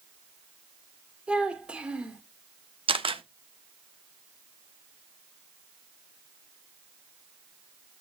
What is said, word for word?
Daughter.